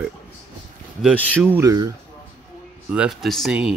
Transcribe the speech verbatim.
The shooter left the scene.